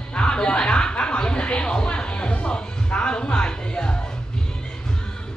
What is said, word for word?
Đó, đúng rồi đó, đó ngồi giống như nãy ngủ á. Đúng không? Đó, đúng rồi. Thì